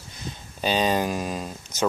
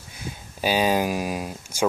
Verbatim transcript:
And so